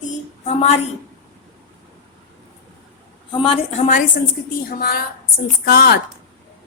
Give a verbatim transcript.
हमारी हमारे हमारी संस्कृति, हमारा संस्कार